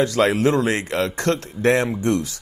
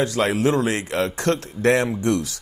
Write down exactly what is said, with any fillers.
It's like literally a cooked damn goose.